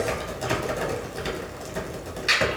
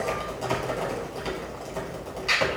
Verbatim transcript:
(no speech)